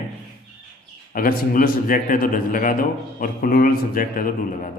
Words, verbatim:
अगर singular subject है तो डज लगा दो और प्लूरल सब्जेक्ट है तो डू लगा दो।